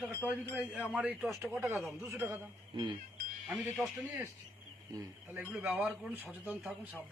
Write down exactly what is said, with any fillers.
টাকা টস দিতে আমার এই টসটা ক টাকা দাম? দুশো টাকা দাম। আমি তো টসটা নিয়ে এসেছি। তাহলে এগুলো ব্যবহার করুন, সচেতন থাকুন, সাবধান।